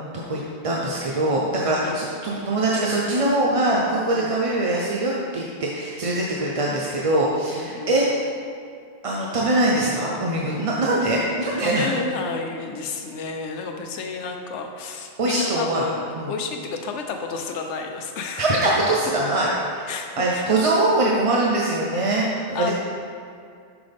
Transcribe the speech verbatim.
とこ行ったんですけど、だから友達がそっちの方が空港で食べるよりは安いよって言って連れてってくれたんですけど、え、あの食べないですか？おみくな、なんで？食べないですね。なんか別になんか美味しいと思う。美味しいっていうか食べたことすらないです。食べたことすらない。あれ保存方法に困るんですよね。あれ